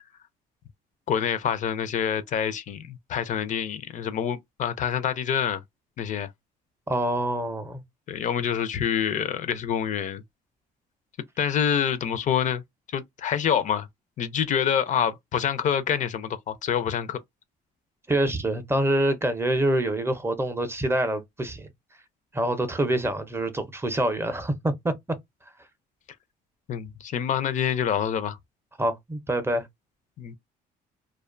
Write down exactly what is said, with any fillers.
国内发生那些灾情拍成的电影，什么乌啊唐山大地震那些，哦，对，要么就是去呃烈士公园，就但是怎么说呢，就还小嘛，你就觉得啊不上课干点什么都好，只要不上课。确实，当时感觉就是有一个活动都期待了不行，然后都特别想就是走出校园。嗯，行吧，那今天就聊到这吧。好，拜拜。嗯。